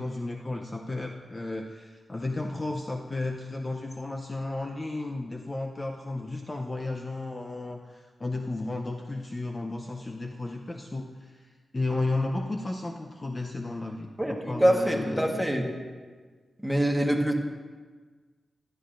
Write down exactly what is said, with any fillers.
dans une école, ça peut être euh, avec un prof, ça peut être dans une formation en ligne. Des fois, on peut apprendre juste en voyageant, en, en découvrant d'autres cultures, en bossant sur des projets perso. Et on- il y en a beaucoup de façons pour progresser dans la vie. Oui, À tout part, à fait, tout à euh, fait. Mais et le plus